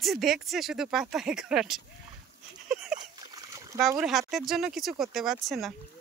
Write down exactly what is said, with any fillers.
দেখছে শুধু পাতায় করাটা। বাবুর হাতের জন্য কিছু করতে পারছে না।